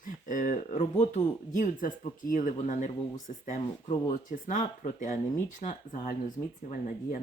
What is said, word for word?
Роботу діють заспокійливо на нервову систему, кровоочисна, протианемічна, загальнозміцнювальна дія